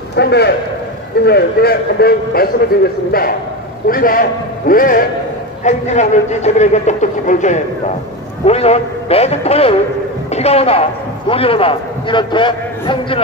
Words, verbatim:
선배님들께 한번 말씀을 드리겠습니다. 우리가 왜 행진하는지 저들에게 똑똑히 보여줘야 됩니다. 우리는 매주 토요일 비가 오나 눈이 오나 이렇게 행진을